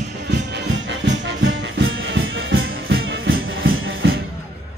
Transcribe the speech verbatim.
(no speech)